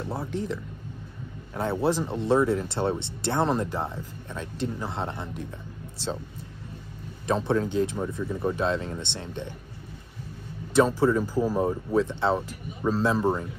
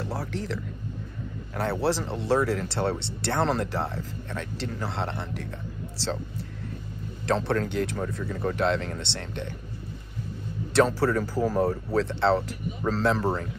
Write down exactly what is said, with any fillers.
logged either. And I wasn't alerted until I was down on the dive, and I didn't know how to undo that. So don't put it in engage mode if you're gonna go diving in the same day. Don't put it in pool mode without remembering